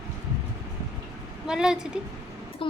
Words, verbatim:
ଭଲ ଅଛି ଟି